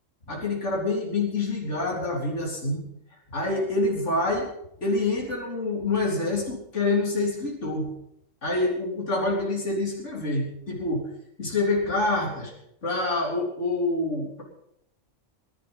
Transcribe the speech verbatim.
aquele cara bem, bem desligado da vida assim. Aí ele vai, ele entra no, no exército querendo ser escritor. Aí o, o trabalho dele seria escrever, tipo, escrever cartas para o, o